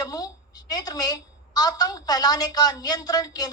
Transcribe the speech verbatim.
जम्मू क्षेत्र में आतंक फैलाने का नियंत्रण केंद्र